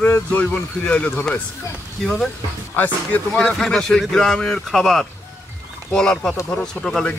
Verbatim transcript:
জৈবন ফিরে আইলে ধরো আজকে কিভাবে আজকে তোমার এখানে সেই গ্রামের খাবার কলার পাতা ধরো ছোটকালে